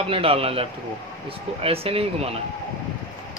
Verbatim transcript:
आपने डालना है लेफ्ट को, इसको ऐसे नहीं घुमाना है।